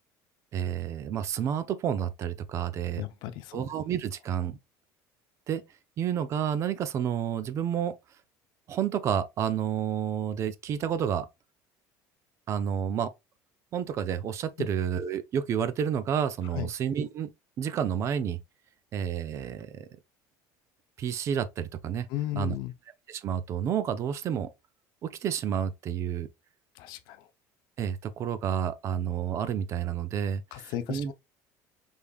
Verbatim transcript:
ええ、ま、スマートフォンだったりとかで、やっぱりそうですね。動画を見る時間っていうのが、何かその、自分も本とか、あの、で聞いたことがあの、ま、本とかでおっしゃってうん。るよく言われてるのが、その、はい。睡眠時間の前に、ええ、PC だったりとかね、うーあの、ん。見てしまうと、脳がどうしても起きてしまうっていう確かに。ええ、ところが、あの、あるみたいなので、活性化しうん